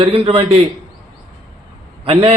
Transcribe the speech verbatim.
జరిగినటువంటి అన్యాయం